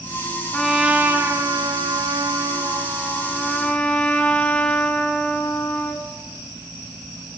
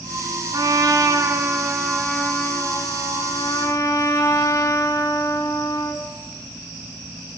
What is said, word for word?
(no speech)